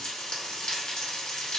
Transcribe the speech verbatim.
(no speech)